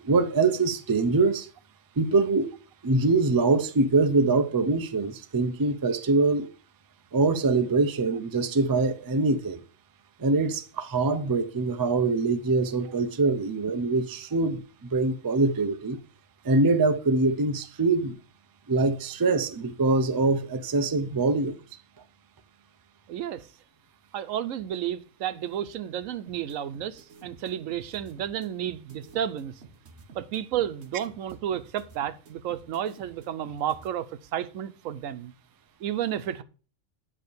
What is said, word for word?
What else is dangerous? People who use loudspeakers without permissions, thinking festival or celebration justify anything. And it's heartbreaking how religious or cultural event which should bring positivity ended up creating street like stress because of excessive volumes. Yes, I always believed that devotion doesn't need loudness and celebration doesn't need disturbance. But people don't want to accept that because noise has become a marker of excitement for them, even if it